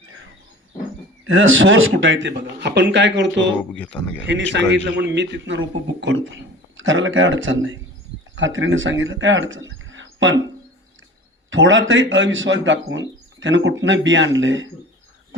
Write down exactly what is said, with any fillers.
त्याचा सोर्स कुठं आहे ते बघा. आपण काय करतो, ह्यांनी सांगितलं म्हणून मी तिथनं रोपं बुक करतो, करायला काय अडचण नाही, खात्रीने सांगितलं काय अडचण नाही. पण थोडा तरी अविश्वास दाखवून त्यानं कुठनं बी आणलंय